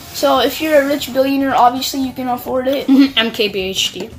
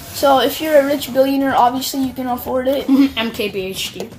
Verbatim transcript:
So if you're a rich billionaire, obviously you can afford it. M K B H D.